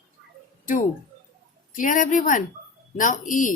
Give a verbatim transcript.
two. Clear everyone? Now E.